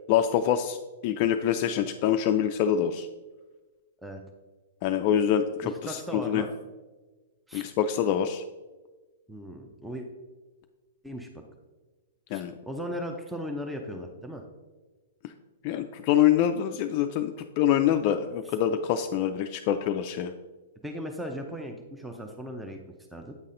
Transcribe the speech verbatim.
Last of Us ilk önce PlayStation çıktı ama şu an bilgisayarda da var. Evet. Yani o yüzden çok da Xbox'ta sıkıntı var değil. mı? Xbox'ta da var. Hmm. O iyiymiş bak. Yani O zaman herhalde tutan oyunları yapıyorlar değil mi? yani tutan oyunlardan ziyade zaten tutmayan oyunlar da o kadar da kasmıyorlar. Direkt çıkartıyorlar şeye. Peki mesela Japonya'ya gitmiş olsan sonra nereye gitmek isterdin?